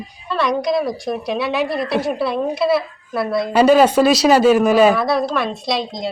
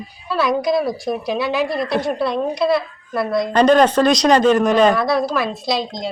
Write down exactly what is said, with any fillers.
ഭയങ്കര മെച്ചൂരിറ്റി ആണ്. രണ്ടായിരത്തി ഇരുപത്തി അഞ്ച് തൊട്ട് ഭയങ്കര നന്നായി. എന്റെ റെസൊല്യൂഷൻ അതായിരുന്നു അല്ലേ? അത് അവർക്ക് മനസ്സിലായിട്ടില്ല.